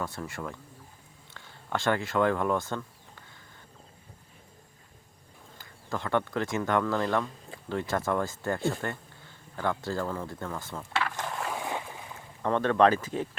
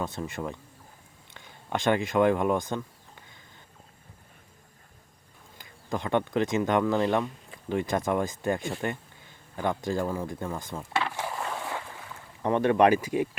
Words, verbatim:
আছেন সবাই, আশা রাখি সবাই ভালো আছেন। তো হঠাৎ করে চিন্তা ভাবনা নিলাম দুই চাচা ভাইস্তে একসাথে রাত্রে যাব নদীতে মাছ মারতে। আমাদের বাড়ি থেকে একটু